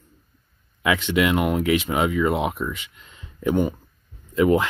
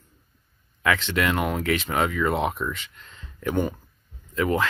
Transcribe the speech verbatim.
accidental engagement of your lockers. It won't, it will